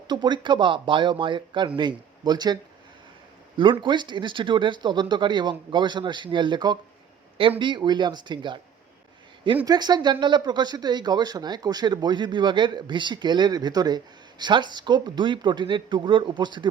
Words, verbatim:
রক্ত পরীক্ষা বা বায়োমার্কার নেই, বলছেন লুন্ডকুইস্ট ইনস্টিটিউটের তদন্তকারী এবং গবেষণার সিনিয়র লেখক এমডি উইলিয়াম স্টিঙ্গার। ইনফেকশন জার্নালে প্রকাশিত এই গবেষণায় কোষের বহির্বিভাগের ভেসিকেলের ভেতরে সার্স কোভ দুই প্রোটিনের টুকরোর উপস্থিতি